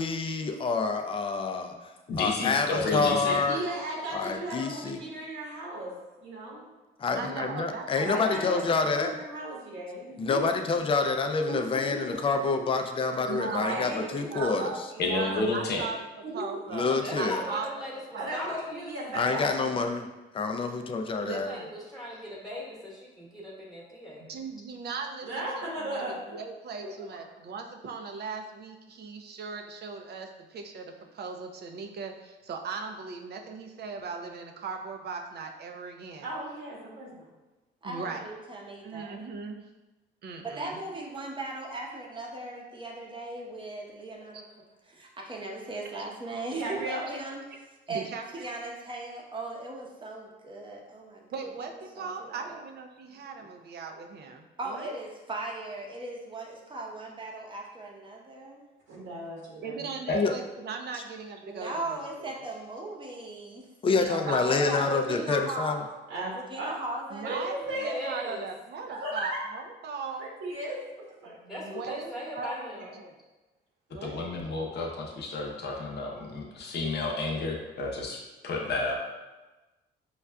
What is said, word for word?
or uh, D C uh, Avatar or D C. I, I, ain't nobody told y'all that. Nobody told y'all that. I live in a van in a cardboard box down by the river. I ain't got but two quarters. In a little tent. Little tent. I ain't got no money. I don't know who told y'all that. That lady was trying to get a baby so she can get up in that P A. Do not listen to they play too much. Once upon the last week, he sure showed us the picture of the proposal to Nika. So I don't believe nothing he said about living in a cardboard box, not ever again. Oh, yes, of course not. I right. don't tell me that. Mm-hmm. Mm-hmm. But that movie, One Battle After Another, the other day with Leonardo, I can't never say his last name. And Tiana Taylor. Oh, it was so good. Oh my god. Wait, what's it called? I didn't even know she had a movie out with him. Oh, it is fire. It is what it's called One Battle After Another. No, is it on Netflix? I'm not getting up to go. No, it's at the movies. We are talking about Leonardo the pedophile. Regina Hall. That's what they say about him. But the women woke up once we started talking about female anger. That just put that up.